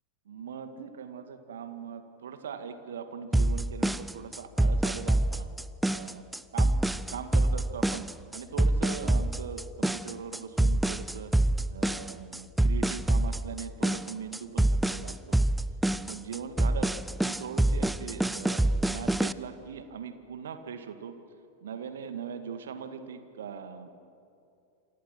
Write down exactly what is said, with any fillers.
मग ते काय माझं काम अ, थोडंसं एक आपण जेवण केल्यानंतर थोडासा आळस आलेला असतो. काम काम करत असतो आपण आणि थोडंसं आमचं कम्प्युटरवर बसून थोडंसं क्रिएटिव्ह काम असल्याने थोडंसं मेंदू पण थकलेला असतो. मग जेवण झालं की थोडेसे असे चहा घेतला की आम्ही पुन्हा फ्रेश होतो. नव्याने नव्या जोशामध्ये ते का